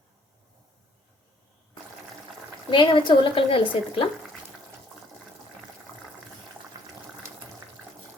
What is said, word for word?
வேக வச்ச உருளைக்கிழங்கு அதில் சேர்த்துக்கலாம்.